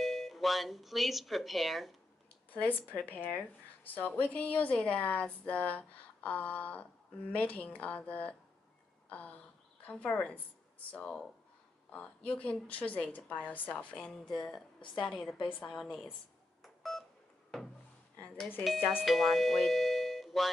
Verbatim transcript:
one. Please prepare. Please prepare. So we can use it as the uh, meeting or the uh, conference. So uh, you can choose it by yourself and uh, set it based on your needs. And this is just the one with